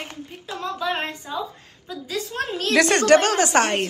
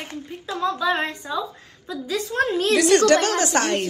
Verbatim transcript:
I can pick them up by myself, but this one, me and This is double the size.